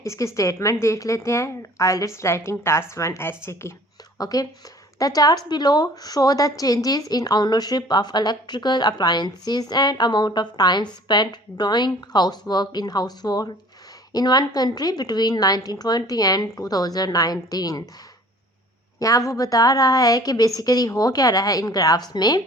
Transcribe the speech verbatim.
इसकी स्टेटमेंट देख लेते हैं आइलेट्स राइटिंग टास्क वन ऐसे की। Okay, the charts below show the changes in ownership of electrical appliances and amount of time spent doing housework in household in one country between nineteen twenty and two thousand nineteen। यहाँ वो बता रहा है कि basically हो क्या रहा है इन ग्राफ्स में